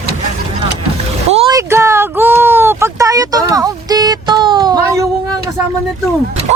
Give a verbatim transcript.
Uy, gago! Pag tayo tumaob dito. Ayaw ko nga kasama nito.